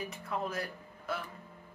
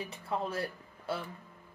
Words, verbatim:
called it um